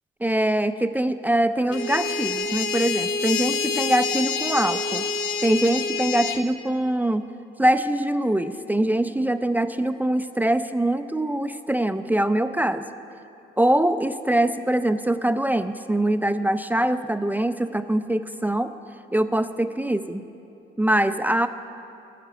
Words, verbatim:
É, que tem, é, tem os gatilhos, né? Por exemplo, tem gente que tem gatilho com álcool, tem gente que tem gatilho com flashes de luz, tem gente que já tem gatilho com um estresse muito extremo, que é o meu caso. Ou estresse, por exemplo, se eu ficar doente, se a imunidade baixar, eu ficar doente, se eu ficar com infecção, eu posso ter crise. Mas a